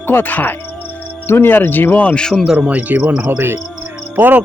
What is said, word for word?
কথায় দুনিয়ার জীবন সুন্দরময় জীবন হবে, পর